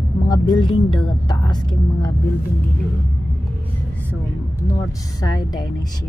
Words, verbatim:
mga building daw taas kay mga building dili. So north side dai na siya.